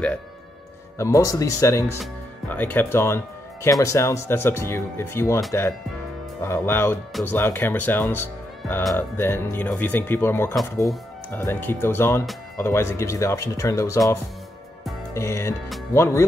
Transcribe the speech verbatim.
that. Now, most of these settings uh, I kept on. Camera sounds, that's up to you. If you want that uh, loud, those loud camera sounds, uh, then, you know, if you think people are more comfortable, uh, then keep those on. Otherwise, it gives you the option to turn those off. And one really